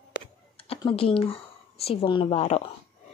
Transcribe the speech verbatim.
at maging si Vong Navarro.